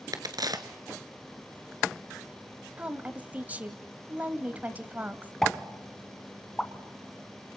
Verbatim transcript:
Tom, I beseech you, lend me twenty francs.